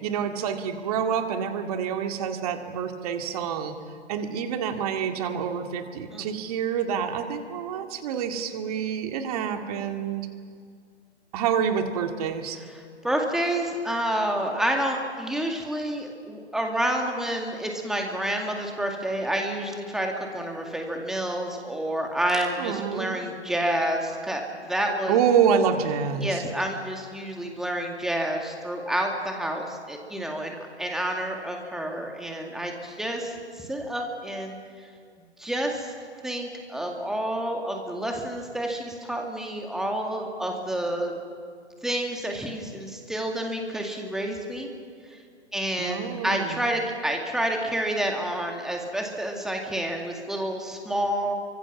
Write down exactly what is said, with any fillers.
You know, it's like you grow up and everybody always has that birthday song, and even at my age, I'm over fifty, to Mm. hear that, I think, "Well, that's really sweet, it happened." How are you with birthdays? Birthdays, uh, I don't usually around when it's my grandmother's birthday, I usually try to cook one of her favorite meals, or I am just blaring Aw. jazz, 'ca that was Ooh, I love jazz. yes, I'm just usually blaring jazz throughout the house, eh, you know, in in honor of her, and I just sit up and just think of all of the lessons that she's taught me, all of the things that she's instilled in me 'cause she raised me, and I try to Oh. I try to carry that on as best as I can with little small